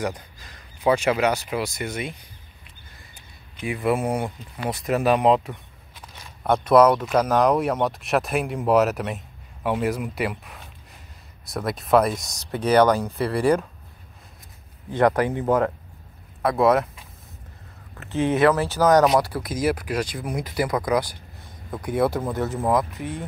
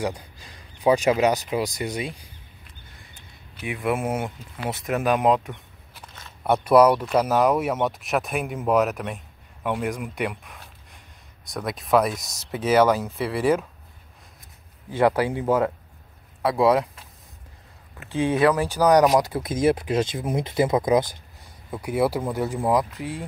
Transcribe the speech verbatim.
Forte abraço para vocês aí. E vamos mostrando a moto atual do canal e a moto que já tá indo embora também ao mesmo tempo. Essa daqui faz... Peguei ela em fevereiro e já tá indo embora agora, porque realmente não era a moto que eu queria, porque eu já tive muito tempo a Crosser. Eu queria outro modelo de moto e